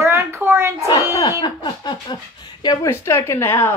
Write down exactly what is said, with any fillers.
We're on quarantine. Yeah, we're stuck in the house.